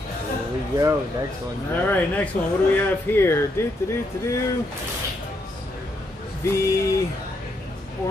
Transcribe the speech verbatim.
There we go. Next one. All right, next one. What do we have here? Do do do do do. The